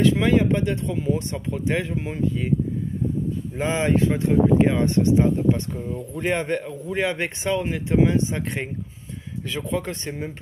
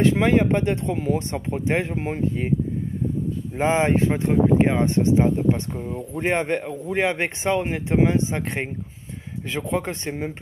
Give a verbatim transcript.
Il n'y a pas d'être homo, ça protège mon pied. Là, il faut être vulgaire à ce stade, parce que rouler avec, rouler avec ça, honnêtement, ça craint. Je crois que c'est même plus